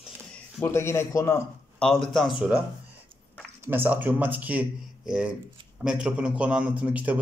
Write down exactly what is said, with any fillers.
Burada yine konu aldıktan sonra mesela atıyorum Mat iki e, Metropol'ün konu anlatımı kitabı